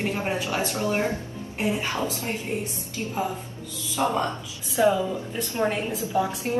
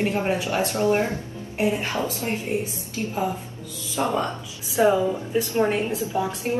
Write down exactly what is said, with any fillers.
Any Confidential Ice Roller, and it helps my face depuff so much. So this morning is a boxing